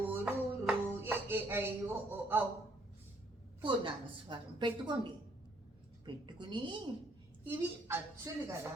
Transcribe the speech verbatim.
పూర్ణానుస్వారం పెట్టుకోండి. పెట్టుకుని ఇవి అచ్చులు కదా,